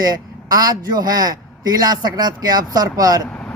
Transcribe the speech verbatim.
आज जो है तिला संक्रांति के अवसर पर